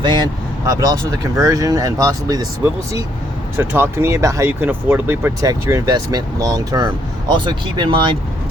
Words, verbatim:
van, uh, but also the conversion and possibly the swivel seat. So talk to me about how you can affordably protect your investment long term. Also keep in mind,